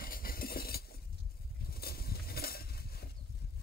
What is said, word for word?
(no speech)